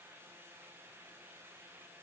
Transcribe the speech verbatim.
(no speech)